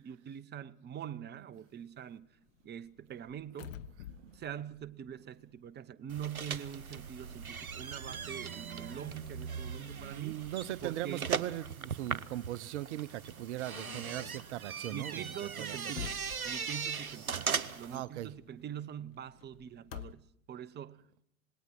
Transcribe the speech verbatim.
y utilizan mona o utilizan este pegamento sean susceptibles a este tipo de cáncer. No tiene un sentido científico, una base lógica en este momento para mí. No sé, tendríamos que ver su composición química que pudiera generar cierta reacción, ¿no? Nitritos y pentilos. Nitritos y pentilos. Los ah, nitritos okay. y pentilos son vasodilatadores. Por eso